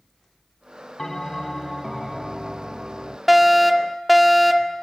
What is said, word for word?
(no speech)